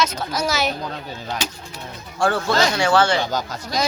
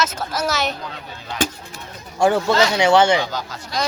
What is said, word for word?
Ask kau tangai. Aduh, bukan sana wajar.